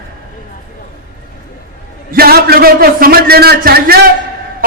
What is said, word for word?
यह आप लोगों को समझ लेना चाहिए।